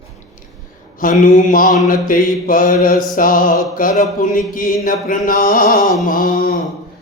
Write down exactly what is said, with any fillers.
हनुमान तेई परसा कर पुनि कीन प्रणामा।